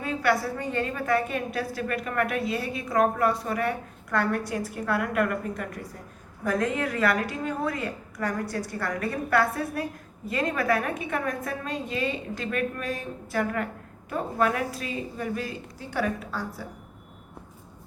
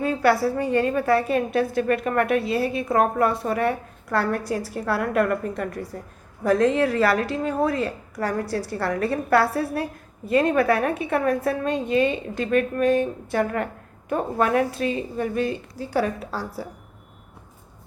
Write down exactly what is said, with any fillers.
अभी क्लासेस में ये नहीं बताया कि इंटेंस डिबेट का मैटर ये है कि क्रॉप लॉस हो रहा है क्लाइमेट चेंज के कारण डेवलपिंग कंट्रीज में। भले ये रियलिटी में हो रही है क्लाइमेट चेंज के कारण, लेकिन पैसेज ने ये नहीं बताया ना कि कन्वेंशन में ये डिबेट में चल रहा है। तो one and three will be the correct answer.